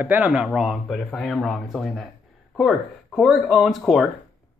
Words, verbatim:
I bet I'm not wrong, but if I am wrong, it's only in that. Korg. Korg owns Korg.